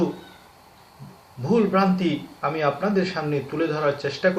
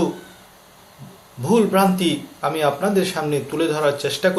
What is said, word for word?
ভুল ভ্রান্তি আমি আপনাদের সামনে তুলে ধরার চেষ্টা